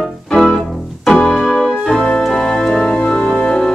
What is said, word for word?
(no speech)